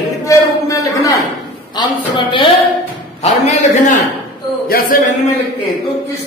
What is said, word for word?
के रूप में लिखना है, अंश बटे हर में लिखना है, जैसे भिन्न में लिखते हैं। तो किस